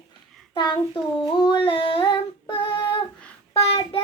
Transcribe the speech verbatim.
Tang tu lempeng pada